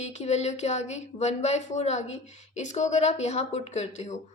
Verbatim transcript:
ए की वैल्यू क्या आ गई, वन बाई फोर आ गई। इसको अगर आप यहाँ पुट करते हो